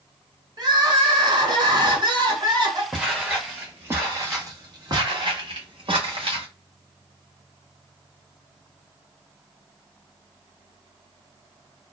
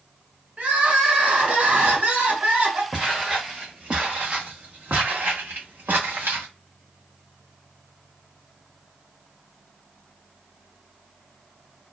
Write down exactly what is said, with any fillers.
(no speech)